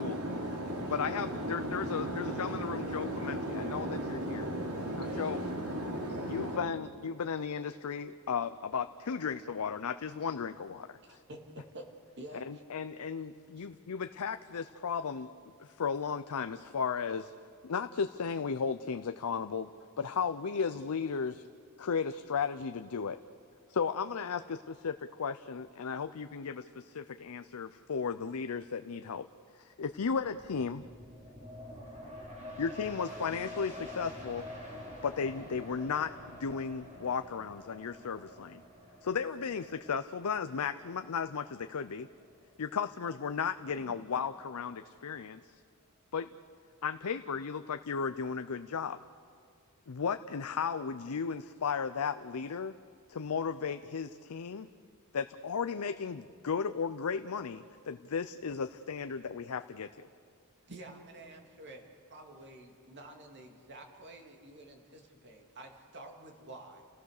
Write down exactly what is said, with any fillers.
But I have, there, there's a there's a gentleman in the room, Joe Clementi. I know that you're here. Now, Joe, you've been you've been in the industry uh, about two drinks of water, not just one drink of water. Yeah. And and and you've you've attacked this problem for a long time, as far as not just saying we hold teams accountable, but how we as leaders create a strategy to do it. So I'm going to ask a specific question, and I hope you can give a specific answer for the leaders that need help. If you had a team, your team was financially successful, but they, they were not doing walkarounds on your service lane. So they were being successful, but not as, max, not as much as they could be. Your customers were not getting a walk-around experience, but on paper, you looked like you were doing a good job. What and how would you inspire that leader to motivate his team that's already making good or great money, that this is a standard that we have to get to? Yeah, I'm going to answer it probably not in the exact way that you would anticipate. I start with why.